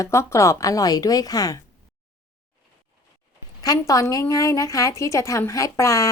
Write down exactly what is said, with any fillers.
แล้วก็กรอบอร่อยด้วยค่ะขั้นตอนง่ายๆนะคะที่จะทำให้ปลา